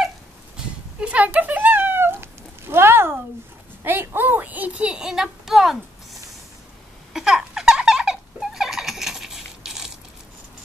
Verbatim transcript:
It's like a now. Whoa! They all eat it in a bunch.